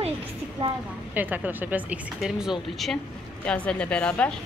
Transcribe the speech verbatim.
Eksikler var. Evet arkadaşlar biraz eksiklerimiz olduğu için Yazel'le beraber